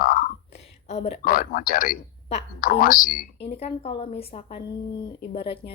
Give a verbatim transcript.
uh, ber- mencari Pak, informasi. Ini, ini kan kalau misalkan ibaratnya